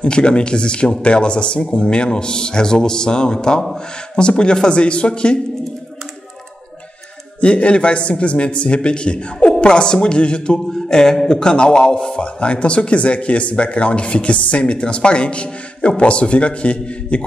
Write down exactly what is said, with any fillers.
Antigamente existiam telas assim, com menos resolução e tal. Então você podia fazer isso aqui e ele vai simplesmente se repetir. O próximo dígito é o canal alfa, tá? Então se eu quiser que esse background fique semi-transparente, eu posso vir aqui e